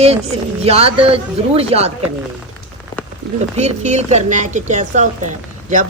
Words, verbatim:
याद जरूर याद करनी है, तो फिर फील करना है कि कैसा होता है जब